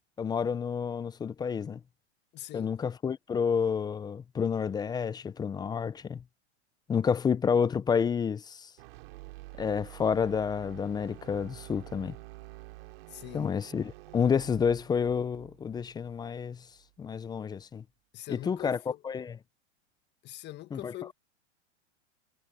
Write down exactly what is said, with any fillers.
Eu moro no, no sul do país, né? Eu Sim. nunca fui pro, pro Nordeste, pro Norte. Nunca fui para outro país é, fora da, da América do Sul também. Sim. Então esse, um desses dois foi o, o destino mais, mais longe, assim. Você E tu, nunca cara, qual foi? foi? Você Não nunca pode foi. falar.